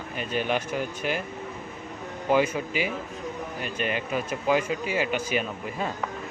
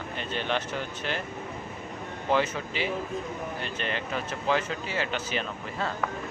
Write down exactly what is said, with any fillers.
এই যে লাস্টে হচ্ছে পঁয়ষট্টি, এই যে একটা হচ্ছে পঁয়ষট্টি, একটা ছিয়ানব্বই। হ্যাঁ,